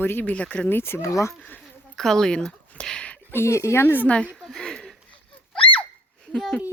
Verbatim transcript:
У дворі біля криниці була калина. І я не знаю...